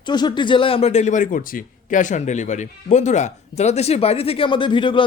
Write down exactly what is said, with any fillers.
চৌষট্টি জেলায় আমরা ডেলিভারি করছি, ক্যাশ অন ডেলিভারি। বন্ধুরা, যারা দেশের বাইরে থেকে আমাদের ভিডিওগুলো